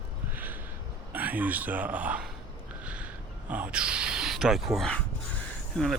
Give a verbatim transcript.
I used uh, uh, uh, Strike Core, and then I